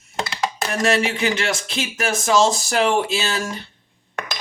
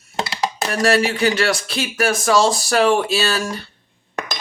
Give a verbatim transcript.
And then you can just keep this also in